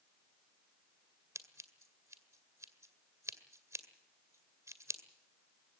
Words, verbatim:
(no speech)